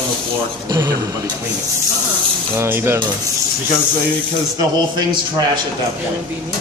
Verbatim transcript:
on the floor to make everybody clean it. Uh, you better not. Because, because the whole thing's trash at that point.